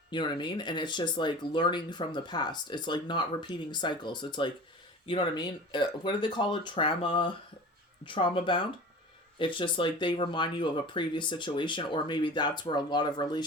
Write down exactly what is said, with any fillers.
You know what I mean? And it's just like learning from the past. It's like not repeating cycles. It's like, you know what I mean? Uh, what do they call it? Trauma, trauma bound. It's just like they remind you of a previous situation, or maybe that's where a lot of relationships